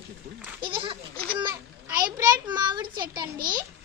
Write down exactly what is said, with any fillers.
ఇది ఇది హైబ్రిడ్ మామిడి చెట్టు అండి.